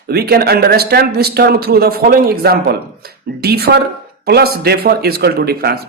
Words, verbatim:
We can understand this term through the following example. Differ plus differ is equal to difference.